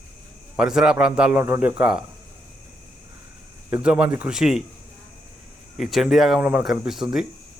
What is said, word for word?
పరిసర ప్రాంతాల్లో ఉన్నటువంటి యొక్క ఎంతోమంది కృషి ఈ చండీయాగంలో మనకు కనిపిస్తుంది.